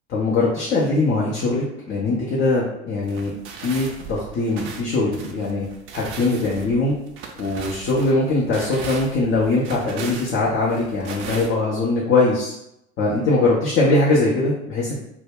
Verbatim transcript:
طب ما جربتيش تقللي مواعيد شغلِك؟ لإن أنتِ كده يعني في ضغطين، في شغل، يعني حاجتين بتعمليهم، والشغل ممكن بتاع الصبح ده ممكن لو ينفع تعملي فيه ساعات عملِك يعني ده هيبقى أظن كويس، فأنتِ ما جربتيش تعملي حاجة زي كده بحيث